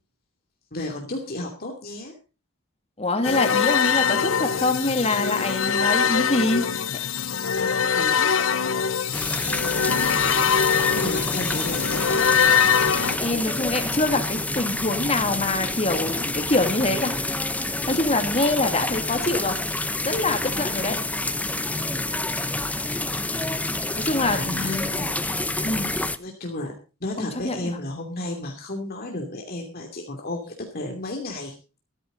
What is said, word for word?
Về còn chúc chị học tốt nhé. Ủa, thế là ý ông ấy là có chúc thật không hay là lại nói ý gì? Em nói chung em chưa gặp cái tình huống nào mà kiểu cái kiểu như thế cả. Nói chung là nghe là đã thấy khó chịu rồi, rất là tức giận rồi đấy. Nói chung là nói chung là nói thật với em là hôm nay mà không nói được với em mà chị còn ôm cái tức này mấy ngày.